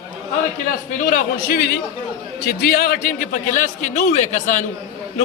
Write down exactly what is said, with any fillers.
هغه کلاس په نور غون شوی دي چې دوی هغه ټیم کې په کلاس کې نو وې کسانو